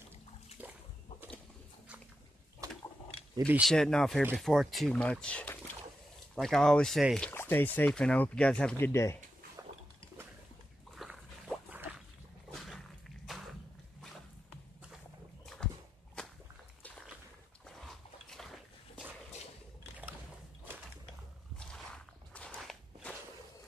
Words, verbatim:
They be shutting off here before too much. Like I always say, stay safe, and I hope you guys have a good day.